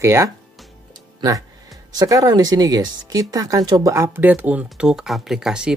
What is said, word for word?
Oke ya. Nah, sekarang di sini guys, kita akan coba update untuk aplikasi